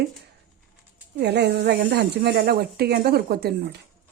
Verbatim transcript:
ಇದೆಲ್ಲ ಇದ್ರದಾಗಿಂದ ಹಂಚಿನ ಮೇಲೆ ಎಲ್ಲ ಒಟ್ಟಿಗೆ ಅಂತ ಹುರ್ಕೋತೀನಿ ನೋಡಿರಿ.